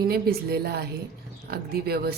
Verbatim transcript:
भिजलेला आहे अगदी व्यवस्थित.